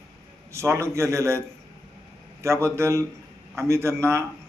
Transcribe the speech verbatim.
solve केलेले आहेत त्याबद्दल आम्ही त्यांना